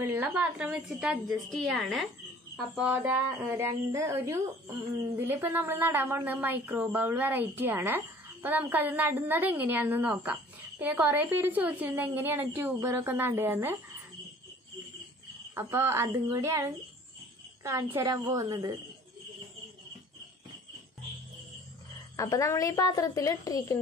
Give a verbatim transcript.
ഉള്ള പാത്രം വെച്ചിട്ട് അഡ്ജസ്റ്റ് ചെയ്യാണ്. അപ്പോൾ അതാ രണ്ട് ഒരു ഇതിലിപ്പോൾ നമ്മൾ നടാൻ പോകുന്നത് മൈക്രോ ബൗൾ വെറൈറ്റി ആണ്. അപ്പോൾ നമുക്കത് നടുന്നത് എങ്ങനെയാണെന്ന് നോക്കാം. പിന്നെ കുറേ പേര് ചോദിച്ചിരുന്നത് എങ്ങനെയാണ് ട്യൂബറൊക്കെ നടുകയെന്ന്. അപ്പോൾ അതും കൂടിയാണ് കാണിച്ചു തരാൻ പോകുന്നത്. അപ്പോൾ നമ്മൾ ഈ പാത്രത്തിൽ ഇട്ടിരിക്കുന്നത്